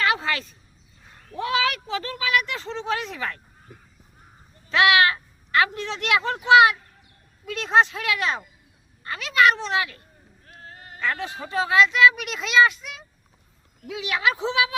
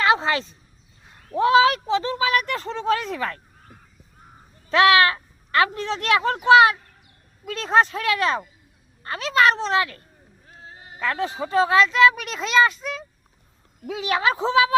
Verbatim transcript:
তাও খাইছি ওই কদুর পালাতে শুরু করেছি ভাই। তা আপনি যদি এখন কোন বিড়ি খাওয়া ছেড়ে দাও আমি পারবো না রে, কারণ ছোট কালতে বিড়ি খেয়ে আসছি, বিড়ি আমার খুব